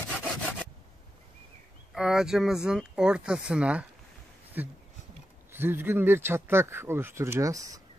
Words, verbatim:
Ağacımızın ortasına düzgün bir çatlak oluşturacağız.